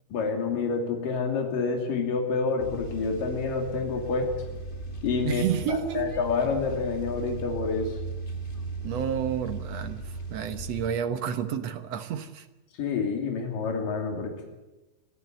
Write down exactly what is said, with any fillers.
Bueno, mira, tú quejándote de eso y yo peor, porque yo también los tengo puestos y me, me acabaron de regañar ahorita por eso. No, hermano. Ay, sí, vaya a buscar otro trabajo. Sí, mejor, hermano, porque